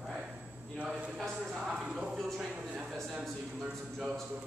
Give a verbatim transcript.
Right? You know, if the customer's not happy, go field train with an F S M so you can learn some jokes. Go